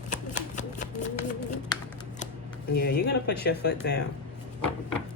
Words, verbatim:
Yeah, you're going to put your foot down.